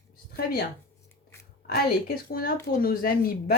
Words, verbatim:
C'est très bien. Allez, qu'est-ce qu'on a pour nos amis